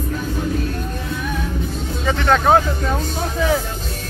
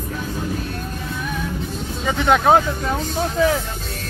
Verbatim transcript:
Que otra cosa, te da un doce.